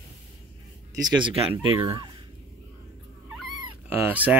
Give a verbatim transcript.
These guys have gotten bigger. Uh, sad.